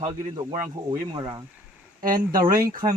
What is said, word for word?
And the rain comes